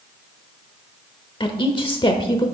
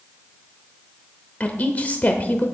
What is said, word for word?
At each step he would